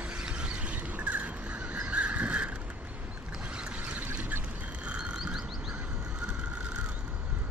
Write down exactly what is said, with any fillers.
(no speech)